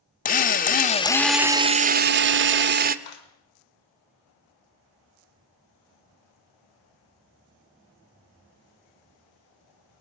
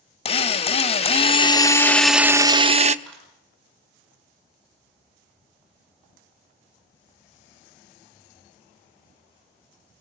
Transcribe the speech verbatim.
(no speech)